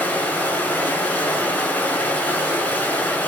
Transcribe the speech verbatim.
(no speech)